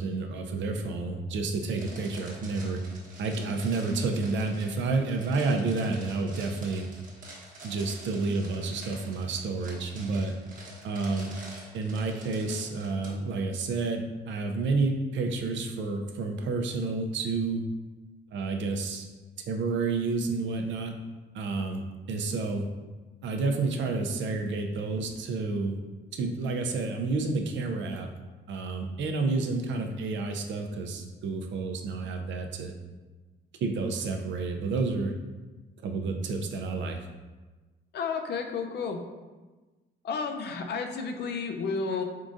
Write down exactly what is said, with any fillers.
off of their phone just to take a picture. I've never, I, I've never taken that. If I if I gotta do that, then I would definitely just delete a bunch of stuff from my storage. But um, in my case, uh, like I said, I have many pictures for from personal to, uh, I guess, temporary use and whatnot. Um, and so I definitely try to segregate those to, to like I said, I'm using the camera app. Um, and I'm using kind of A I stuff because Google Photos now have that to keep those separated. But those are a couple good tips that I like. Oh, okay, cool, cool. Um, I typically will